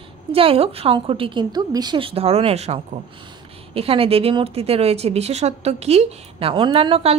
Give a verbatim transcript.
যাই হোক, শঙ্খটি কিন্তু বিশেষ ধরনের শঙ্খ। এখানে দেবী মূর্তিতে রয়েছে বিশেষত্ব কি না, অন্যান্য কালী